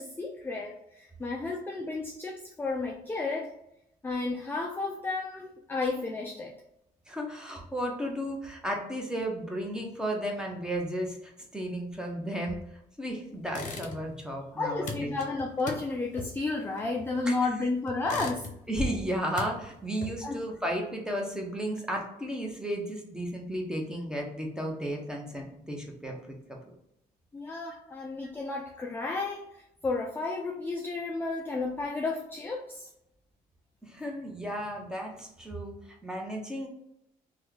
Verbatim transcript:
secret. My husband brings chips for my kid, and half of them I finished it. What to do? At least they're bringing for them and we're just stealing from them. We That's our job At least we nowadays. have an opportunity to steal, right? They will not bring for us. Yeah, we used to fight with our siblings. At least we're just decently taking it without their consent. They should be applicable. Yeah, and we cannot cry for a five rupees dairy milk and a packet of chips. Yeah, that's true. Managing